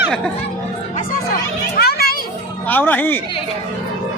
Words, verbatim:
आओ नहीं आओ नहीं